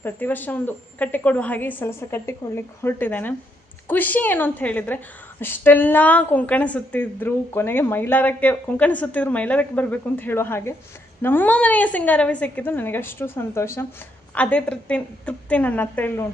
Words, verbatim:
ಪ್ರತಿ ವರ್ಷ ಒಂದು ಕಟ್ಟಿಕೊಡುವ ಹಾಗೆ ಈ ಸಲ ಸಹ ಕಟ್ಟಿಕೊಡ್ಲಿಕ್ಕೆ ಹೊರಟಿದ್ದಾನೆ. ಖುಷಿ ಏನು ಅಂತ ಹೇಳಿದರೆ, ಅಷ್ಟೆಲ್ಲ ಕೊಂಕಣ ಸುತ್ತಿದ್ರು, ಕೊನೆಗೆ ಮೈಲಾರಕ್ಕೆ ಕೊಂಕಣ ಸುತ್ತಿದ್ರು ಮೈಲಾರಕ್ಕೆ ಬರಬೇಕು ಅಂತ ಹೇಳೋ ಹಾಗೆ ನಮ್ಮ ಮನೆಯ ಸಿಂಗಾರವೇ ಸಿಕ್ಕಿದ್ದು ನನಗೆ ಅಷ್ಟು ಸಂತೋಷ. ಅದೇ ತೃಪ್ತಿ ತೃಪ್ತಿ ನನ್ನ ಅತ್ತೆಯಲ್ಲೂ